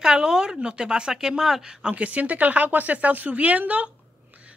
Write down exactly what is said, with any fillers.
calor, no te vas a quemar. Aunque siente que las aguas se están subiendo,